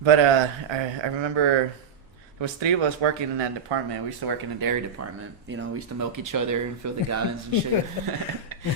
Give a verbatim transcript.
But uh, I, I remember there was three of us working in that department. We used to work in the dairy department. You know, we used to milk each other and fill the gallons and shit.